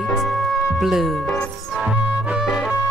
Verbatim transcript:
Blues.